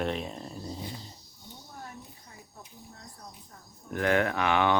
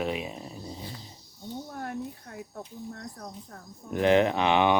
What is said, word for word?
เลยนะเมื่อวานนี้ไข่ตกลงมาสองสามฟองเลยอ๋อ